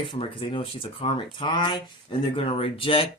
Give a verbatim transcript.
from her because they know she's a karmic tie, and they're going to reject